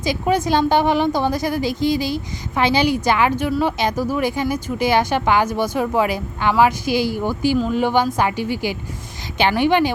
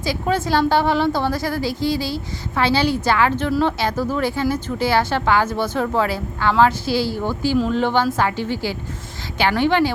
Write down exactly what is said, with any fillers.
Check করেছিলাম, তা ভাবলাম তোমাদের সাথে দেখিয়ে দিই। ফাইনালি যার জন্য এত দূর এখানে ছুটে আসা পাঁচ বছর পরে আমার সেই অতি মূল্যবান সার্টিফিকেট, কেনই বা নেব